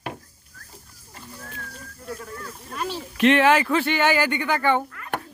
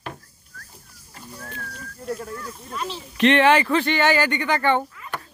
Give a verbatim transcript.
কি আই খুশি আই এদিকে তাকাও।